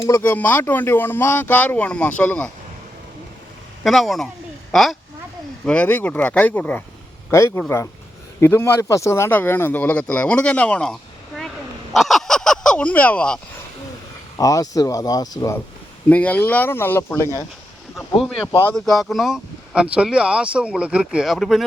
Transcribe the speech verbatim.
உங்களுக்கு மாட்டு வண்டி வேணுமா கார் வேணுமா சொல்லுங்கள், என்ன வேணும்? ஆ வெரி குட்ரா, கை கொடுறா, கை கொடுறா. இது மாதிரி பசங்க தாண்டா வேணும் இந்த உலகத்தில். உனக்கு என்ன வேணும்? உண்மையாவா? ஆசீர்வாதம் ஆசீர்வாதம். நீங்கள் எல்லோரும் நல்ல பிள்ளைங்க, இந்த பூமியை பாதுகாக்கணும் அப்படின்னு சொல்லி ஆசை உங்களுக்கு இருக்குது. அப்படி போய்